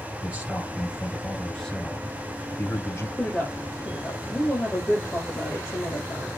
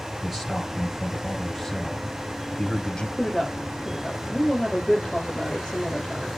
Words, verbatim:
He stopped in front of Otto's cell. He heard the... Put it up. Put it up. We will have a good talk about it some other time.